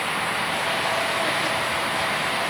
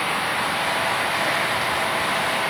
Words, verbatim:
(no speech)